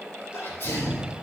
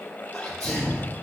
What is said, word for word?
(no speech)